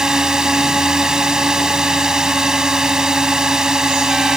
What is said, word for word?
(no speech)